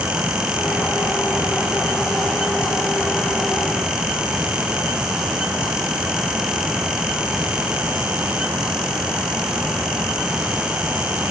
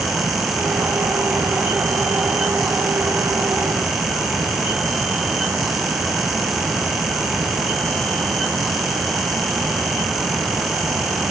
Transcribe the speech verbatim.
(no speech)